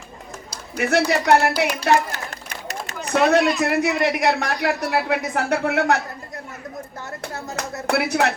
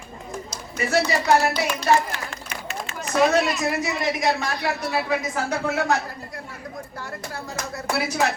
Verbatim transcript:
నిజం చెప్పాలంటే ఇందాక సోదరులు చిరంజీవి రెడ్డి గారు మాట్లాడుతున్నటువంటి సందర్భంలో మా తండ్రి గారు నందమూరి తారక రామారావు గారి గురించి